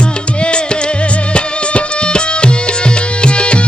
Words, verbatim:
(no speech)